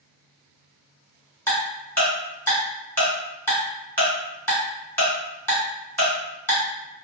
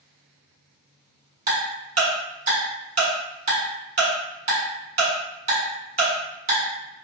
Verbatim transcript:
(no speech)